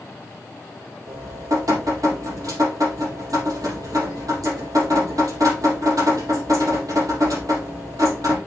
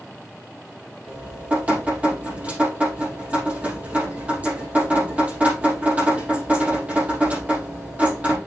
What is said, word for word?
(no speech)